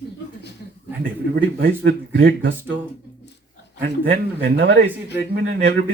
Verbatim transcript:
And everybody buys with great gusto. And then whenever I see treadmill and everybody